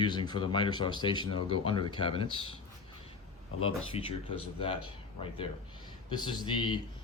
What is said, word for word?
using for the miter saw station that'll go under the cabinets. I love this feature because of that right there. This is the